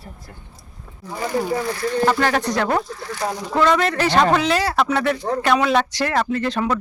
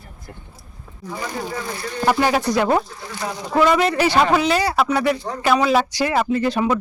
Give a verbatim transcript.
আপনার কাছে যাব। কোরমের এই সাফল্যে আপনাদের কেমন লাগছে? আপনি যে সম্বর্ধনা